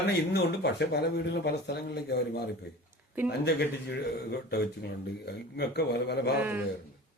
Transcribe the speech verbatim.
കാരണം ഇന്നുകൊണ്ട്. പക്ഷെ പല വീടുകളും പല സ്ഥലങ്ങളിലേക്ക് അവർ മാറിപ്പോയി. അഞ്ച കെട്ടിച്ച് വെച്ചുകൊണ്ട് ഇങ്ങൊക്കെ പല പല ഭാഗത്ത് പോയാറുണ്ട്.